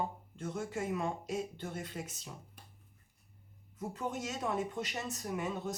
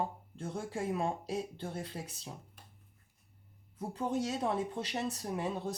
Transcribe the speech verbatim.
de recueillement et de réflexion. Vous pourriez dans les prochaines semaines